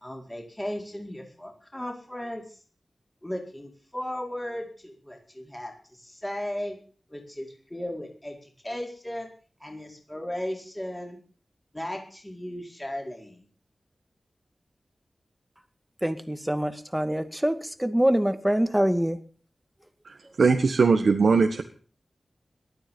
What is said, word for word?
on vacation, here for a conference, looking forward to what you have to say, which is filled with education and inspiration. Back to you, Charlene. Thank you so much, Tanya. Chooks, good morning, my friend. How are you? Thank you so much. Good morning.